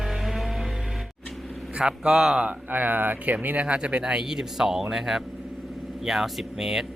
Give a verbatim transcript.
ครับก็เข็มนี้นะครับจะเป็น ไอ ยี่สิบสอง นะครับยาวสิบเมตร